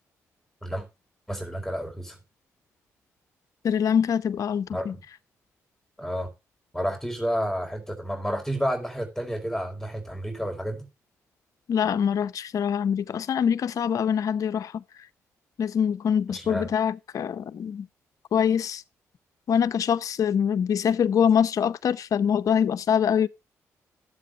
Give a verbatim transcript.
انما سريلانكا لا، رخيصه. سريلانكا تبقى ألطف يعني. اه ما رحتيش بقى حته، ما, ما رحتيش بقى على الناحيه التانيه كده، على ناحيه امريكا والحاجات دي؟ لا ما روحتش بصراحة أمريكا، أصلا أمريكا صعبة أوي إن حد يروحها، لازم يكون الباسبور اشمعنى؟ بتاعك آه، كويس. وأنا كشخص بيسافر جوه مصر أكتر، فالموضوع هيبقى صعب أوي